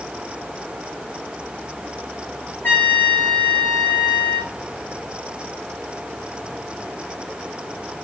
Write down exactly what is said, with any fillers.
(no speech)